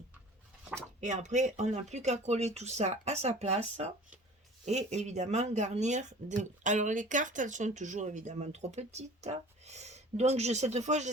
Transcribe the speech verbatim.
Et après, on n'a plus qu'à coller tout ça à sa place. Et évidemment, garnir. Des... Alors, les cartes, elles sont toujours évidemment trop petites. Donc, je, cette fois, je